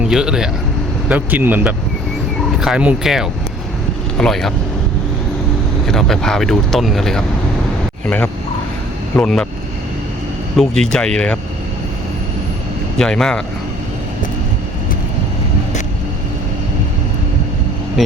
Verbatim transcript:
เยอะเลยอะแล้วกินเหมือนแบบคล้ายมุ้งแก้วอร่อยครับเดี๋ยวเราไปพาไปดูต้นกันเลยครับเห็นไหมครับหล่นแบบลูกใหญ่ๆเลยครับใหญ่มากนี่